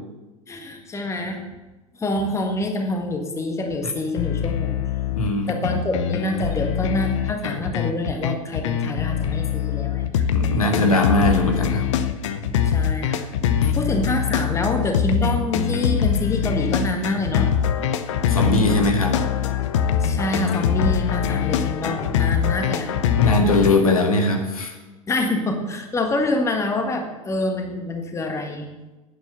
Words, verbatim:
ใช่ไหมฮองฮองเรียกกันฮองหมิวซีกับหมิวซีกันอยู่ช่วงนึงแต่ตอนจบนี่น่าจะเดี๋ยวก็น่าภาคสามน่าจะรู้แล้วแหละว่าใครเป็นใครแล้วอาจจะไม่ซีแล้วน่าจะดราม่าอยู่เหมือนกันครับใช่พูดถึงภาคสามแล้ว The Kingdom ที่เป็นซีรีส์เกาหลีก็นานมากเลยเนาะซอมบี้ใช่ไหมครับใช่ค่ะซอมบี้ภาคสาม The Kingdom นานมากเลยนานจนลืมไปแล้วเนี่ยครับใช่เราก็ลืมมาแล้วว่าแบบเออมันมันคืออะไร